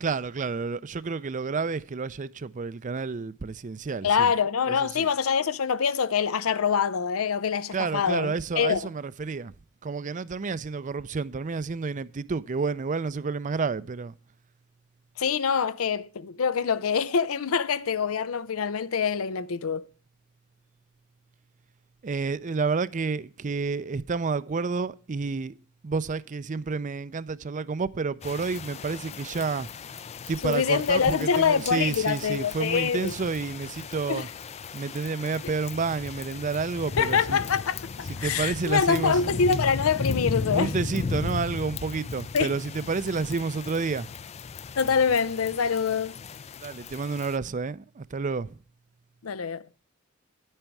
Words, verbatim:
Claro, claro. Yo creo que lo grave es que lo haya hecho por el canal presidencial. Claro, sí, no, no, sí, sí, más allá de eso yo no pienso que él haya robado, ¿eh? O que él haya Claro, estafado, claro, a eso, pero... a eso me refería. Como que no termina siendo corrupción, termina siendo ineptitud, que bueno, igual no sé cuál es más grave, pero... Sí, no, es que creo que es lo que enmarca este gobierno finalmente es la ineptitud. Eh, la verdad que, que estamos de acuerdo y vos sabés que siempre me encanta charlar con vos, pero por hoy me parece que ya estoy para cortar porque tengo... de política, sí, sí, sí, fue sí. muy intenso y necesito, me, tendría, me voy a pegar un baño, merendar algo, pero si, si te parece la seguimos... Un tecito para no deprimirse. Un tecito, ¿no? Algo un poquito, sí. Pero si te parece la seguimos otro día. Totalmente, saludos. Dale, te mando un abrazo, ¿eh? Hasta luego. Hasta luego.